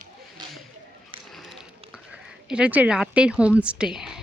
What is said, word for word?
এটা হচ্ছে রাতের হোমস্টে।